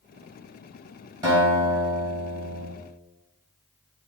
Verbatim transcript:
(no speech)